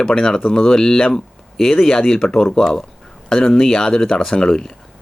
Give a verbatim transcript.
പണി നടത്തുന്നതും എല്ലാം ഏത് ജാതിയിൽപ്പെട്ടവർക്കും ആവാം. അതിനൊന്നും യാതൊരു തടസ്സങ്ങളുമില്ല.